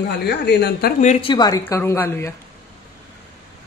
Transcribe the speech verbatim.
घालूया आणि नंतर मिरची बारीक करून घालूया।